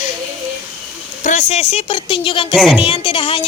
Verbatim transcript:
Prosesi pertunjukan kesenian tidak hanya